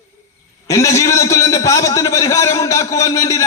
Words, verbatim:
എന്റെ ജീവിതത്തിൽ എന്റെ പാപത്തിന് പരിഹാരം ഉണ്ടാക്കുവാൻ വേണ്ടി